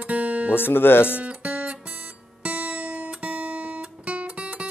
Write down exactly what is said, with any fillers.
Listen to this.